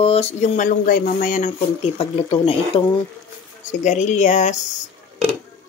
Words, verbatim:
Tapos, yung malunggay mamaya ng konti pagluto na itong sigarilyas.